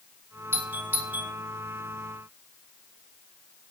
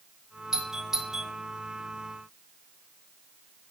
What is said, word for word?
(no speech)